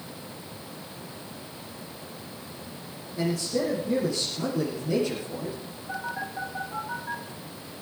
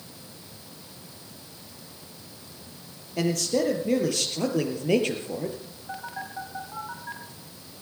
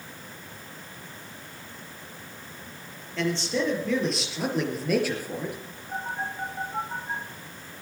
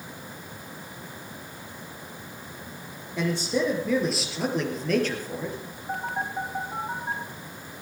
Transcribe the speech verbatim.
And instead of merely struggling with nature for it,